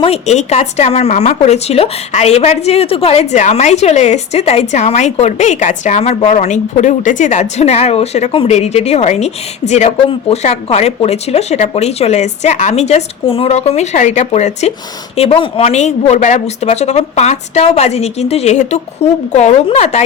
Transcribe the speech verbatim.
এই কাজটা আমার মামা করেছিল। আর এবার যেহেতু ঘরে জামাই চলে এসছে তাই জামাই করবে এই কাজটা। আমার বর অনেক ভোরে উঠেছে তার জন্য আর ও সেরকম রেডি টেডি হয়নি, যেরকম পোশাক ঘরে পরেছিল সেটা পরেই চলে এসছে। আমি জাস্ট কোনো রকমের শাড়িটা পরেছি এবং অনেক ভোরবেলা, বুঝতে পারছো তখন পাঁচটাও বাজেনি, কিন্তু যেহেতু খুব গরম না তাই